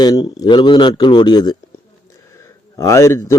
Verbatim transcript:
எழுபது நாட்கள் ஓடியது. ஆயிரத்தி